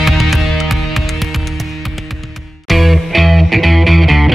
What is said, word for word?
(no speech)